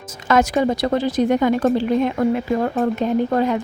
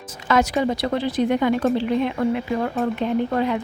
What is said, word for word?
आजकल बच्चों को जो चीज़ें खाने को मिल रही हैं उनमें प्योर ऑर्गेनिक और हेल्दी